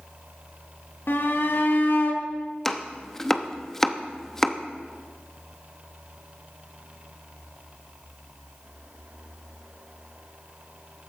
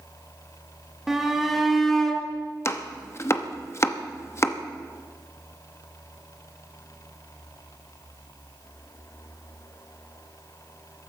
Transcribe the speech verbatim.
(no speech)